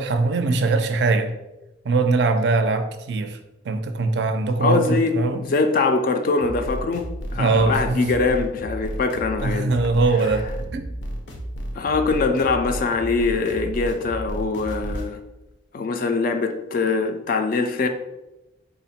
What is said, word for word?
حرفيا ما نشغلش حاجة ونقعد نلعب بقى ألعاب كتير. كنت كنت عندكم اه برضه زي الكلام؟ زي بتاع ابو كرتونه ده، فاكره؟ آه، اه. واحد جيجا رام، مش عارف إيه، فاكر انا الحاجات دي. هو ده. اه كنا بنلعب مثلا عليه جاتا او او مثلا لعبه، آه، بتاع اللي هي الفراخ